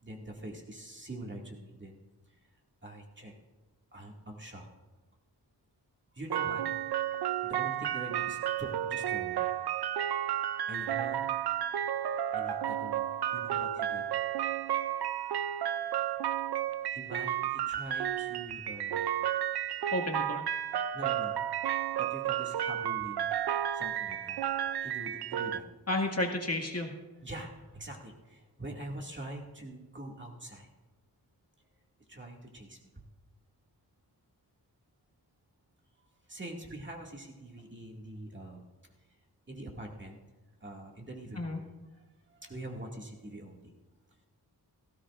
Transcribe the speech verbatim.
Then the face is similar to me. Then I check. I'm, I'm shocked. You know what? The only thing that I need is to just to. I run. I locked the door. You know what he did? He man. He tried to. Um, Open the door. no, no, no. What do you call this? Habulin, something like that. He do. He do that. Ah, he tried to chase you. Yeah, exactly. When I was trying to go outside, he tried to chase me. Since we have a C C T V in the uh, in the apartment, uh, in the living room, Mm-hmm. we have one C C T V only.